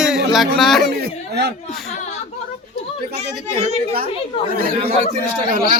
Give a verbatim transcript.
লাগনা